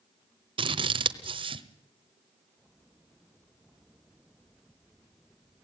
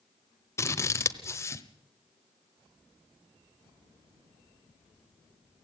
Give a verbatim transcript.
(no speech)